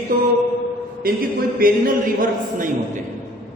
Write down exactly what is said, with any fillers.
तो इनके कोई पेरिनल रिवर्स नहीं होते।